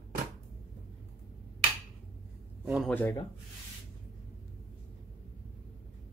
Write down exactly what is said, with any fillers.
On हो जाएगा।